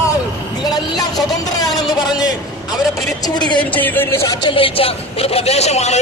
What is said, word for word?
നിങ്ങളെല്ലാം സ്വതന്ത്രരാണെന്ന് പറഞ്ഞ് അവരെ പിരിച്ചുവിടുകയും ചെയ്തതിന് സാക്ഷ്യം വഹിച്ച ഒരു പ്രദേശമാണ്